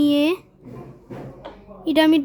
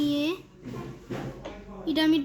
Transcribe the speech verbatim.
নিয়ে এটা আমি